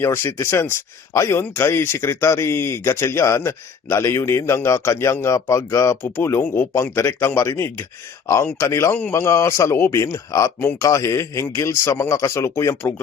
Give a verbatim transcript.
senior citizens. Ayon kay Secretary Gatchalian, nalayunin ng kanyang pagpupulong upang direktang marinig ang kanilang mga saloobin at mungkahi hinggil sa mga kasalukuyang programa